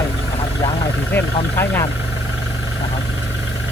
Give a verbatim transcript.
นะครับยางใหม่สีเส้นพร้อมใช้งานนะครับ